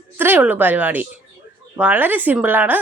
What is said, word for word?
ഇത്രയേ ഉള്ളൂ പരിപാടി. വളരെ സിമ്പിളാണ്.